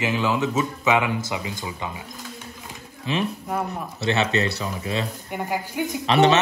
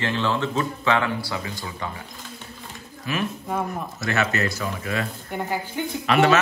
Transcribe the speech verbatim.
எங்களை வந்து good parents அப்படின்னு சொல்லிட்டாங்க. ம் ஆமா, ஒரு ஹாப்பி ஆயிடுச்சு உனக்கு. எனக்கு ஆக்சுவலி அந்த